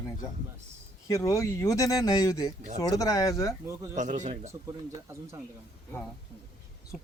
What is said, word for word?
हे रोग येऊ दे नाही येऊ दे सोडत राहायचं. अजून सांगतो. हा